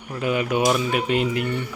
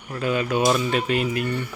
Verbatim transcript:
ഇവിടെ ഡോറിൻ്റെ പെയിൻറ്റിങ്